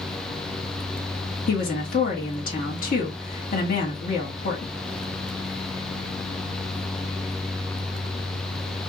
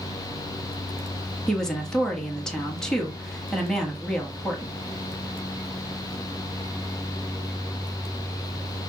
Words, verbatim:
He was an authority in the town, too, and a man of real importance.